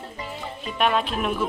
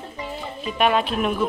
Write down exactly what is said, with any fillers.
Kita lagi nunggu